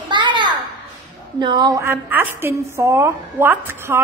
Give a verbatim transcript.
No, I'm asking for what color.